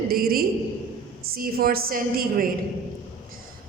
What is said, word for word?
degree, C for centigrade.